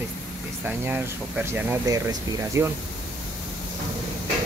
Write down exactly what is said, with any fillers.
pestañas o persianas de respiración.